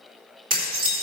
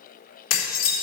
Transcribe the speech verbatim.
(no speech)